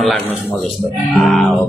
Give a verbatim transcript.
लाग्नुहोस् म जस्तो।